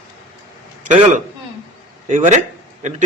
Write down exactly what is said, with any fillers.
হয়ে গেল। এইবারে